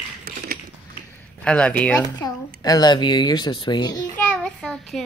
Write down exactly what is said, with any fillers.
I love you. I love you. You're so sweet. You guys were so too.